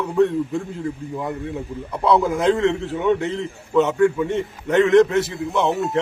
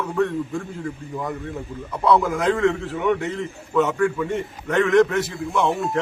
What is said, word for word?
பெருமை சொல்லி எப்படி வாங்குறது எனக்கு புரியுது. அப்போ அவங்க லைவ்ல இருக்க சொன்னாலும் டெய்லி ஒரு அப்டேட் பண்ணி லைவ்லயே பேசிக்கிட்டு இருக்கும்போது அவங்க